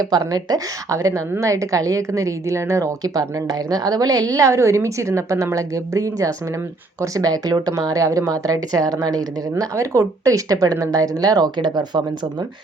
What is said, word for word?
പറഞ്ഞിട്ട് അവരെ നന്നായിട്ട് കളിയാക്കുന്ന രീതിയിലാണ് റോക്കി പറഞ്ഞിട്ടുണ്ടായിരുന്നത്. അതുപോലെ എല്ലാവരും ഒരുമിച്ചിരുന്നപ്പം നമ്മളെ ഗബ്രിയും ജാസ്മിനും കുറച്ച് ബാക്കിലോട്ട് മാറി അവർ മാത്രമായിട്ട് ചേർന്നാണ് ഇരുന്നിരുന്നത്. അവർക്ക് ഒട്ടും ഇഷ്ടപ്പെടുന്നുണ്ടായിരുന്നില്ല റോക്കിയുടെ പെർഫോമൻസ് ഒന്നും.